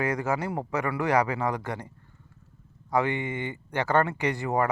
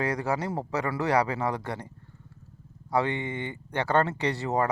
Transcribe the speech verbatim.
ఐదు కానీ ముప్పై రెండు యాభై నాలుగు కానీ అవి ఎకరానికి కేజీ వాడ